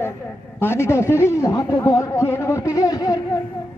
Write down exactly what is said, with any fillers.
And it was series one hundred ball, chain over players.